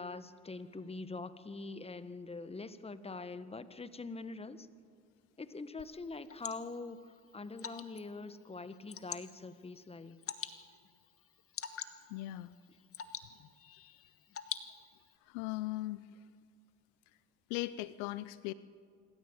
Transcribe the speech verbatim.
areas tend to be rocky and uh, less fertile but rich in minerals. It's interesting like how underground layers quietly guide surface life. Yeah. Um, plate tectonics play